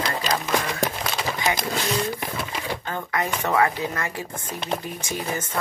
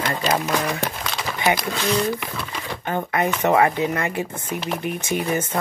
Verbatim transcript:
I got my packages of I S O. I did not get the C B D tea this time.